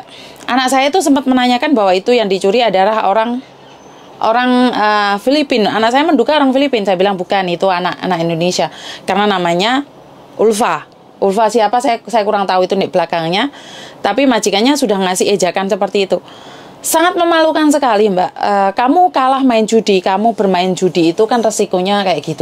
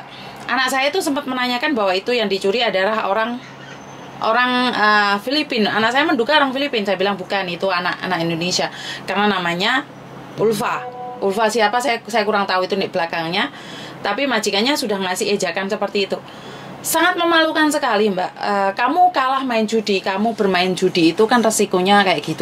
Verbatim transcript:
anak saya itu sempat menanyakan bahwa itu yang dicuri adalah orang orang uh, Filipina. Anak saya menduga orang Filipina. Saya bilang bukan, itu anak-anak Indonesia. Karena namanya Ulfa. Ulfa siapa saya saya kurang tahu itu di belakangnya. Tapi majikannya sudah ngasih ejakan seperti itu. Sangat memalukan sekali, Mbak. Uh, kamu kalah main judi, kamu bermain judi, itu kan resikonya kayak gitu.